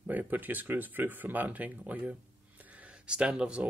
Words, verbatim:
where you put your screws through for mounting, or your standoffs, or